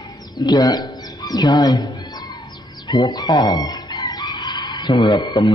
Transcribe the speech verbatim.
จะใช้หัวข้อสำหรับกำ